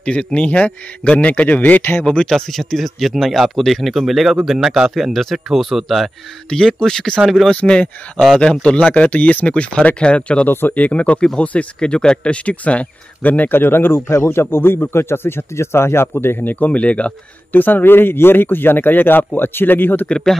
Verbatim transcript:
इतनी है। गन्ने का जो वेट है वो भी पचासी छत्तीस जितना ही आपको देखने को मिलेगा, क्योंकि गन्ना काफ़ी अंदर से ठोस होता है। तो ये कुछ किसान वीरों इसमें अगर हम तुलना करें तो ये इसमें कुछ फ़र्क है चौदह दो सौ एक में, क्योंकि बहुत से इसके जो कैरेक्टरिस्टिक्स हैं गन्ने का जो रंग रूप है वो वो भी बिल्कुल पचासी छत्तीस जैसा ही आपको देखने को मिलेगा। तो किसान ये रही ये रही कुछ जानकारी। अगर आपको अच्छी लगी हो तो कृपया